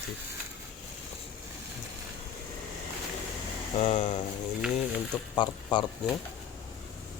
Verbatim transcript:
Nah, ini untuk part-partnya.